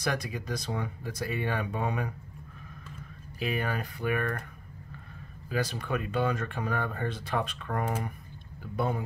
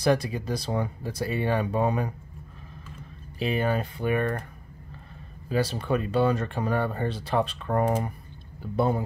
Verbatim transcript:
Set to get this one. That's an eighty-nine Bowman, eighty-nine Fleer. We got some Cody Bellinger coming up. Here's the Topps Chrome, the Bowman